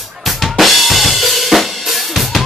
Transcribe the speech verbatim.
(no speech)